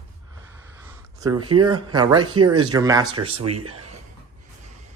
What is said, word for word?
through here. Now right here is your master suite.